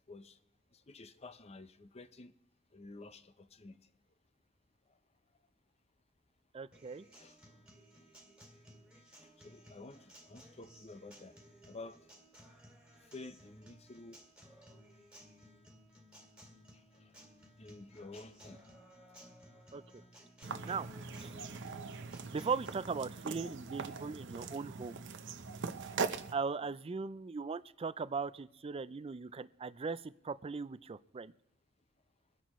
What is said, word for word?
was, which is personal, is regretting a lost opportunity. Okay. So I want to, I want to talk to you about that, about failing in little in your own thing. Okay. Now, before we talk about feeling invisible in your own home, I'll assume you want to talk about it so that you know you can address it properly with your friend.